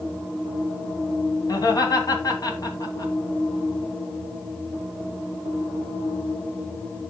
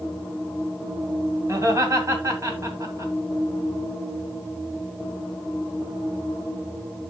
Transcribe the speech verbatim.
(no speech)